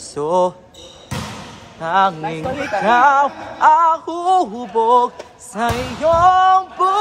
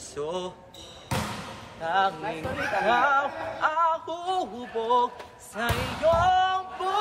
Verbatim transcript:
So, tanging ikaw ang hubog sa iyong buhay.